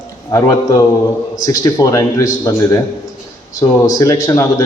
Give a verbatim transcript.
ಅರವತ್ತು sixty four entries ಬಂದಿದೆ. So selection ಆಗೋದು